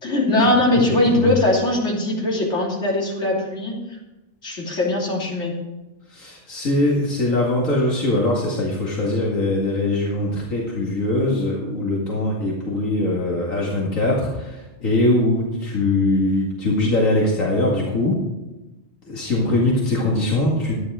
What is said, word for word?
Non, non, mais tu vois, il pleut. De toute façon, je me dis, il pleut, j'ai pas envie d'aller sous la pluie. Je suis très bien sans fumer. C'est, c'est l'avantage aussi, ou alors c'est ça, il faut choisir des, des régions très pluvieuses où le temps est pourri euh, H vingt-quatre et où tu, tu es obligé d'aller à l'extérieur. Du coup, si on prévit toutes ces conditions, tu